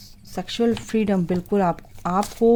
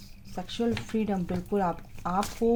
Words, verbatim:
sexual freedom बिल्कुल आप आपको